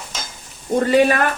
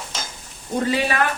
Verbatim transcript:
उरलेला